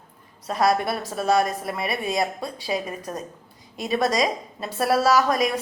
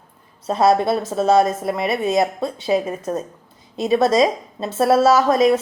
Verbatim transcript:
സഹാബികൾ നബി സല്ലല്ലാഹു അലൈഹി വസല്ലമയുടെ വിയർപ്പ് ശേഖരിച്ചത്. ഇരുപത് നബി സല്ലല്ലാഹു അലൈഹി